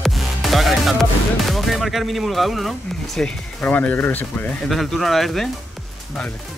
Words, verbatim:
Estaba calentando. Tenemos que marcar mínimo lugar uno, ¿no? Sí, pero bueno, yo creo que se puede, ¿eh? Entonces el turno ahora es de... Vale.